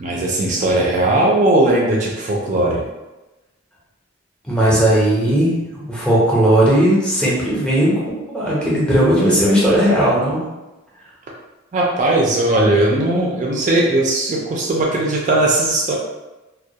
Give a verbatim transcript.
Mas assim, história real ou lenda tipo folclore? Mas aí o folclore sempre vem com aquele drama de ser uma história real, não? Rapaz, olha, eu não, eu não sei, eu, eu costumo acreditar nessas histórias.